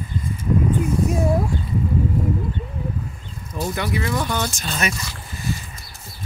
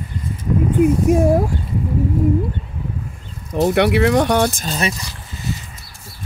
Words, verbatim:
Oh, don't give him a hard time.